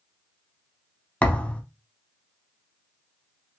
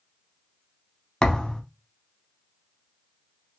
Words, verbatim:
(no speech)